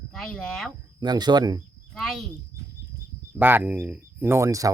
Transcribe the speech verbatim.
ใกล้แล้วเมืองชนใกล้บ้านโนนเสา